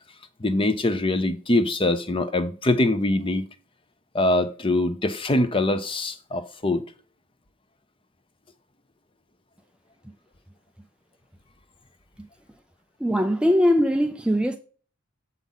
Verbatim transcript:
The nature really gives us, you know, everything we need uh, through different colors of food. One thing I'm really curious